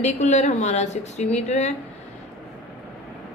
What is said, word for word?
Perpendicular हमारा sixty metre है।